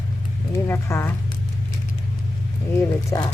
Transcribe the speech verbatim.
นี่นะคะนี่เลยจ้ะ